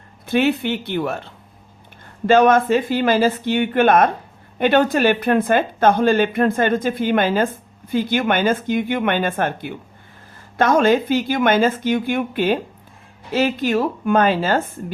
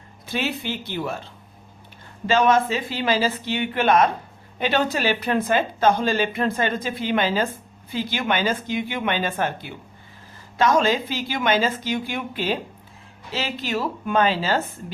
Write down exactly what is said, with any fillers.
three P Q R দেওয়া আছে P minus Q equal আর, এটা হচ্ছে লেফট হ্যান্ড সাইড, তাহলে লেফট হ্যান্ড সাইড হচ্ছে P minus P cube minus Q cube minus আর cube, তাহলে P cube minus Q কিউবকে এ cube minus